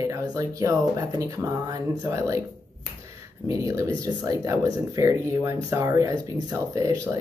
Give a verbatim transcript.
I was like, yo, Bethany, come on. So I like immediately was just like, that wasn't fair to you. I'm sorry. I was being selfish. Like,